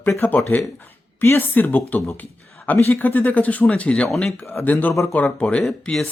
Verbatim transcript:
প্রেক্ষাপটে পিএসসির বক্তব্য কি? আমি শিক্ষার্থীদের কাছে শুনেছি যে অনেক দেন দরবার করার পরে পিএস